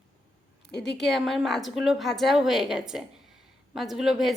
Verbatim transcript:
এদিকে আমার মাছগুলো ভাজাও হয়ে গেছে। মাছগুলো ভেজে